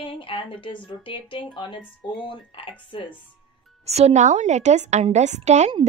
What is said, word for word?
and it is rotating on its own axis. So now let us understand